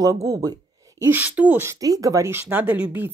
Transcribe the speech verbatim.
губы. И что ж ты говоришь, надо любить